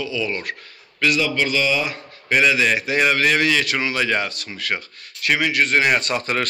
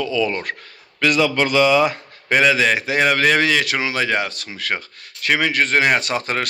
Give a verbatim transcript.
olur. Biz də burada belə deyək də, elə bir evin yekununda gəlib çıxmışıq. Kimin gücünə çatdırır